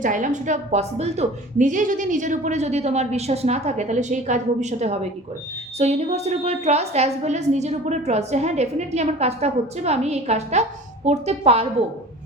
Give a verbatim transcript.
চাইলাম সেটা পসিবল তো? নিজেই যদি নিজের উপরে যদি তোমার বিশ্বাস না থাকে তাহলে সেই কাজ ভবিষ্যতে হবে কী করে? সো ইউনিভার্সের উপরে ট্রাস্ট অ্যাজ ওয়েল অ্যাজ নিজের উপরে ট্রাস্ট যে হ্যাঁ ডেফিনেটলি আমার কাজটা হচ্ছে বা আমি এই কাজটা করতে পারবো।